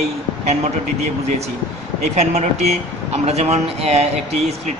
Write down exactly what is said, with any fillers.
এই ফ্যান মোটরটি দিয়ে বুঝিয়েছি। এই ফ্যান মোটরটি আমরা যেমন একটি স্প্লিট